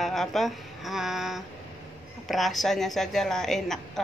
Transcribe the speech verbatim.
apa uh, perasanya saja lah enak.